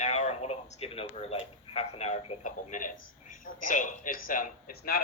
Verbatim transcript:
hour, and one of them's given over like half an hour to a couple minutes. Okay. So it's um it's not